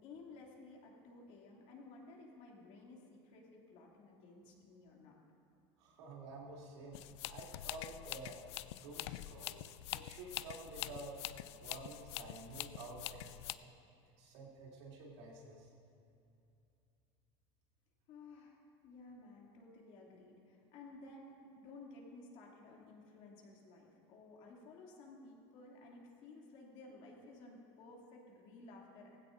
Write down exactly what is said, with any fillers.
aimlessly at two a m and wonder if my brain is secretly plotting against me or not. I must say, I call it a doom scroll. It should come with a warning sign, move out of ex- existential crisis. Ah, yeah, man, totally agreed. And then don't get me started on influencers' life. Oh, I follow some people and it feels like their life is on perfect reel after